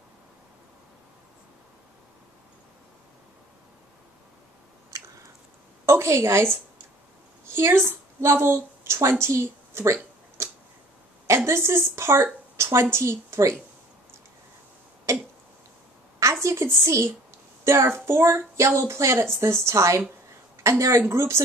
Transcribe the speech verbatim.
Okay guys, here's level twenty-three, and this is part twenty-three. And as you can see, there are four yellow planets this time, and they're in groups of